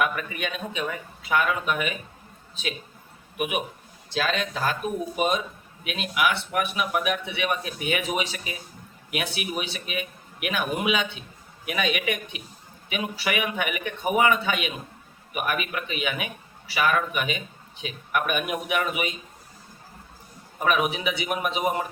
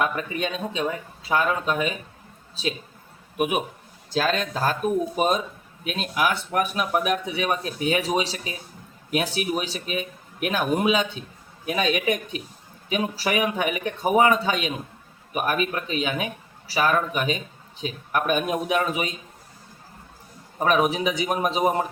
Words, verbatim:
આ પ્રક્રિયાને શું કહેવાય? ક્ષારણ કહે છે. તો જો જ્યારે ધાતુ ઉપર તેની આસપાસના પદાર્થ જેવા કે ભેજ હોઈ શકે, એસિડ હોઈ શકે, એના હુમલાથી, એના એટેકથી તેનું ક્ષયન થાય, એટલે કે ખવાણ થાય એનું, તો આવી પ્રક્રિયાને ક્ષારણ કહે છે. આપણે અન્ય ઉદાહરણ જોઈ આપણા રોજિંદા જીવનમાં જોવા મળતા